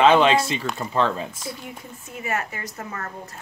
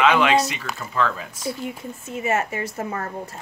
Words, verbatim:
I like secret compartments. If you can see that, there's the marble tile.